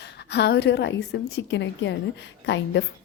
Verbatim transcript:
ആ ഒരു റൈസും ചിക്കനൊക്കെയാണ് കൈൻഡ് ഓഫ്